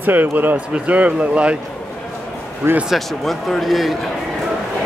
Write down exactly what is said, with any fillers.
What us reserve look like. We're in section one thirty-eight.